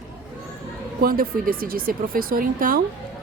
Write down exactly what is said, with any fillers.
Quando eu fui decidir ser professora, então,